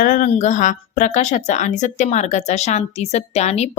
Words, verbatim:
रंग हा प्रकाशाचा आणि सत्य मार्गाचा, शांती, सत्य आणि